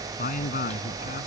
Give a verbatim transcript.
By and by, be careful.